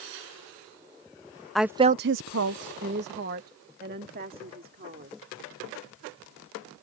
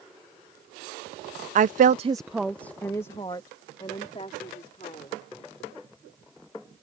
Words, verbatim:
I felt his pulse and his heart, and unfastened his collar.